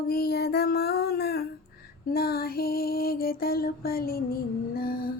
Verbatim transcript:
ಮುಗಿಯದ ಮೌನ ನಾ ಹೇಗೆ ತಲುಪಲಿ ನಿನ್ನ